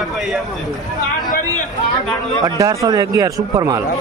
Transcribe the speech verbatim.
અઢારસો ને અગિયાર સુપર માલ.